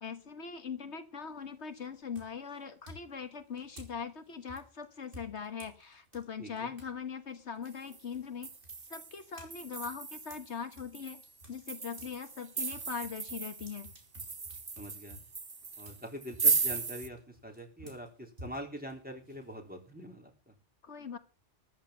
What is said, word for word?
ऐसे में इंटरनेट न होने पर जन सुनवाई और खुली बैठक में शिकायतों की जांच सबसे असरदार है। तो ठीक है। पंचायत भवन या फिर सामुदायिक केंद्र में सबके सामने गवाहों के साथ जांच होती है, जिससे प्रक्रिया सबके लिए पारदर्शी रहती है। समझ गया। और काफ़ी दिलचस्प जानकारी आपने साझा की और आपकी इस कमाल की जानकारी के लिए बहुत-बहुत धन्यवाद आपका। कोई बात